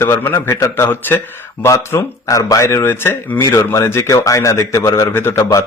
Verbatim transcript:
দেখতে পারবে না। ভেতরটা হচ্ছে বাথরুম আর বাইরে রয়েছে মিরর, মানে যে কেউ আয়না দেখতে পারবে, আর ভেতরটা বাথরুম।